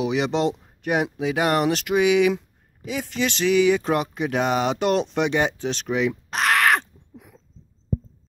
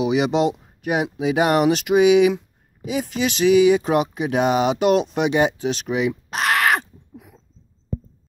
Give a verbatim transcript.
Row your boat gently down the stream. If you see a crocodile, don't forget to scream.